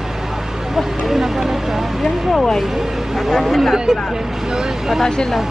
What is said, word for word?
Wah, kenapa lega? Yang Hawaii. Batasnya lah.